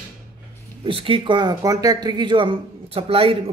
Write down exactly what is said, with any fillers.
इसकी कॉन्टैक्टर की जो सप्लाई